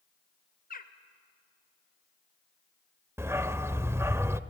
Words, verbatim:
(no speech)